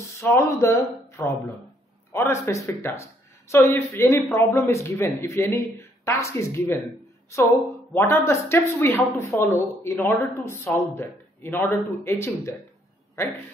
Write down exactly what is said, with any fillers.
solve the problem or a specific task. So if any problem is given, if any task is given, so what are the steps we have to follow in order to solve that, in order to achieve that, right?